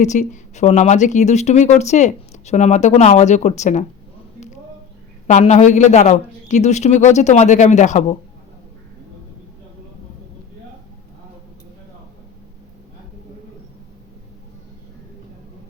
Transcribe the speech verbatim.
দেখেছি সোনামা যে কী দুষ্টুমি করছে, সোনামা তো কোনো আওয়াজও করছে না। রান্না হয়ে গেলে দাঁড়াও, কী দুষ্টুমি করছে তোমাদেরকে আমি দেখাবো।